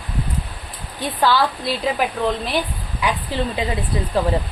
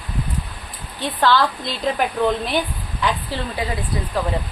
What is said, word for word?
कि सात litre petrol में एक्स किलोमीटर का डिस्टेंस कवर है।